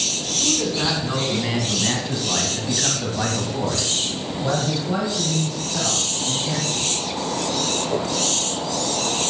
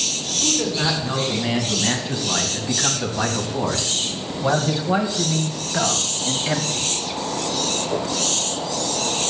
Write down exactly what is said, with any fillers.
Who does not know the man who masters life and becomes a vital force, while his wife remains dull and empty?